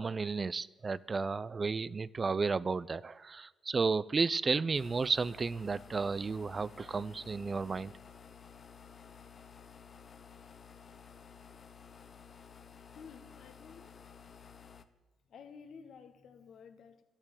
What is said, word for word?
common illness that uh, we need to aware about that. So please tell me more something that uh, you have to comes in your mind. Hmm, I think I really like the word that